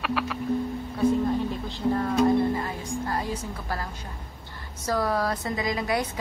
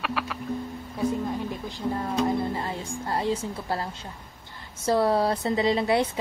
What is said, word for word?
Kasi nga hindi ko siya na ano naayos. Aayusin ko pa lang siya. So, sandali lang guys.